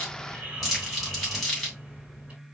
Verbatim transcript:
(no speech)